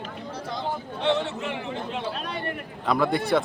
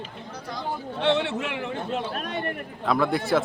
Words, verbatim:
আমরা দেখছি